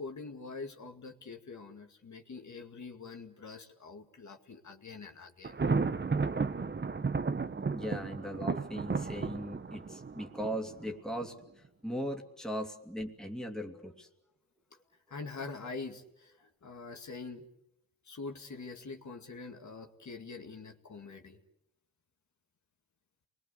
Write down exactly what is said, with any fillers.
coding voice of the cafe owners, making everyone burst out laughing again and again. Yeah, and the laughing saying it's because they caused more chores than any other groups. And her eyes uh, saying, should seriously consider a career in a comedy.